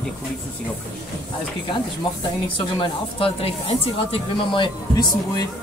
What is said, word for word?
die Kulissen sich ab. Alles gigantisch, macht eigentlich, sage ich mal, einen Aufenthalt recht einzigartig, wenn man mal wissen will,